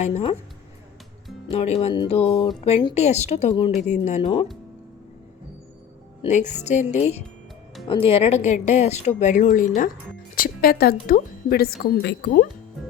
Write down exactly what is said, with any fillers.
ನೋಡಿ ಒಂದು ಟ್ವೆಂಟಿ ಅಷ್ಟು ತೊಗೊಂಡಿದ್ದೀನಿ ನಾನು. ನೆಕ್ಸ್ಟ್ ಇಲ್ಲಿ ಒಂದು ಎರಡು ಗೆಡ್ಡೆ ಅಷ್ಟು ಬೆಳ್ಳುಳ್ಳಿನ ಚಿಪ್ಪೆ ತೆಗೆದು ಬಿಡಿಸ್ಕೊಬೇಕು.